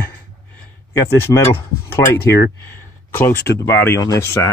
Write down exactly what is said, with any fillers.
got this metal plate here close to the body on this side.